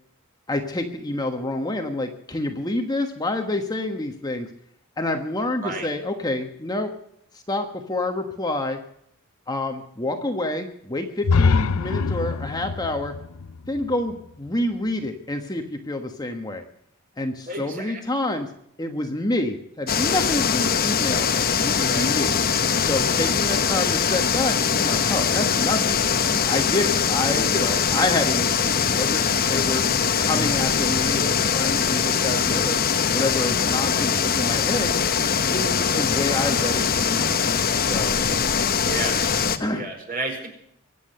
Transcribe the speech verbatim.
I take the email the wrong way, and I'm like, can you believe this? Why are they saying these things? And I've learned right. to say, okay, no, stop before I reply, um, walk away, wait fifteen minutes or a half hour, then go reread it and see if you feel the same way. And so exactly. many times, it was me. It had nothing to do with the email. It was me. So taking that time to step back, I'm like, oh, that's nothing. I did it. I, you know, I had an issue. Whether they were coming after me or trying to do this, that, or whatever nonsense was in my head, it was just the way I read it. So, yes, yes. And I think